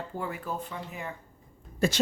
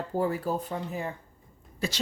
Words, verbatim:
where we go from here.